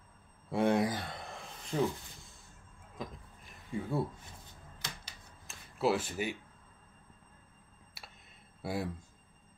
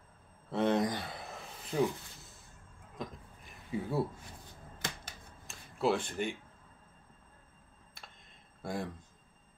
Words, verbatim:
Uh, so, here we go. Got this today. Um,